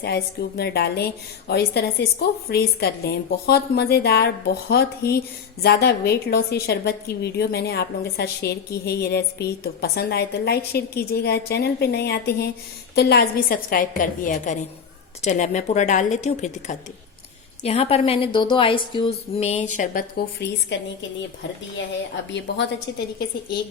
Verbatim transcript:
Ice cube में डालें और इस तरह से इसको फ्रीज कर लें। बहुत मजेदार, बहुत ही ज्यादा वेट लॉस ये शरबत की वीडियो मैंने आप लोगों के साथ शेयर की है। ये रेसिपी तो पसंद आए तो लाइक शेयर कीजिएगा, चैनल पे नए आते हैं तो लाजमी सब्सक्राइब कर दिया करें। तो चलिए अब मैं पूरा डाल लेती हूँ, फिर दिखाती हूँ। यहाँ पर मैंने दो दो आइस क्यूब्स में शरबत को फ्रीज करने के लिए भर दिया है। अब ये बहुत अच्छे तरीके से एक